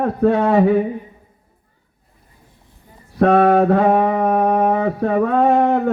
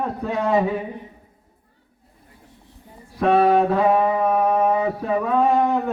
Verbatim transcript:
आहे साधा सवाल